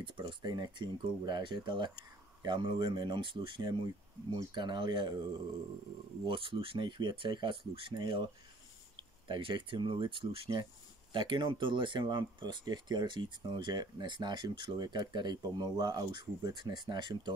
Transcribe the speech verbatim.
Prostej nechci nikoho urážet, ale já mluvím jenom slušně, můj, můj kanál je uh, o slušných věcech a slušný, jo. Takže chci mluvit slušně. Tak jenom tohle jsem vám prostě chtěl říct, no, že nesnáším člověka, který pomlouvá, a už vůbec nesnáším to,